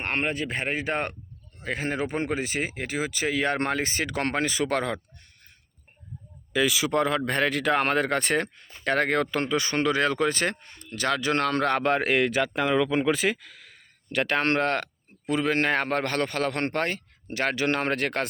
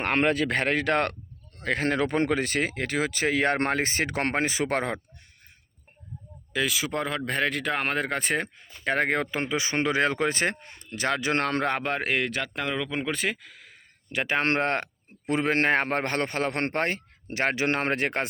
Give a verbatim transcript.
আমরা যে ভ্যারাইটিটা এখানে রোপণ করেছি এটি হচ্ছে ইয়ার মালিক সিড কোম্পানির সুপার হট। এই সুপার হট ভ্যারাইটিটা আমাদের কাছে এর আগে অত্যন্ত সুন্দর রেজাল্ট করেছে, যার জন্য আমরা আবার এই জাতটা আমরা রোপণ করছি, যাতে আমরা পূর্বের ন্যায় আবার ভালো ফলাফল পাই। যার জন্য আমরা যে কাজ